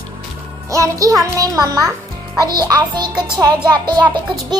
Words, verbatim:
यानी कि हम नहीं मम्मा। और ये ऐसे ही कुछ है जहाँ पे यहाँ पे कुछ भी